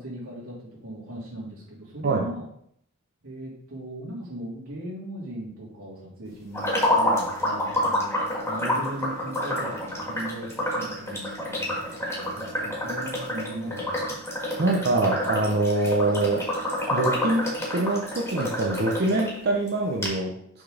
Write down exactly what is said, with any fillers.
に行かれたってところの話なんですけど、それは、はい、えっとなんかその芸能人とかを撮影しに行ったりとか、ライブに行ったりとか、なんかあのー、僕その時にそのドキュメンタリー番組を